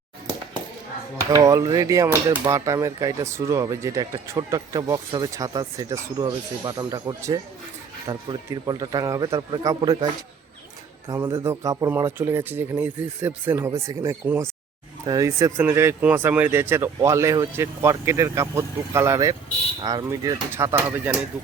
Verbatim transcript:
Already আমাদের বাটামের কাজটা শুরু হবে, যেটা একটা ছোট্ট একটা বক্স হবে ছাতা, সেটা শুরু হবে, সেই বাটামটা করছে। তারপরে তিরপলটা টাঙা হবে, তারপরে কাপড়ের কাজ। তো আমাদের তো কাপড় মারা চলে গেছে, যেখানে রিসেপশন হবে সেখানে কুয়াশা, রিসেপশনের জায়গায় কুয়াশা মেরে দিয়েছে। আর ওয়ালে হচ্ছে কর্কেটের কাপড় দু কালারের, আর মিডিলে তো ছাতা হবে জানি দু